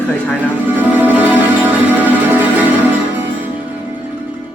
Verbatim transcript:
เคยใช้แล้ว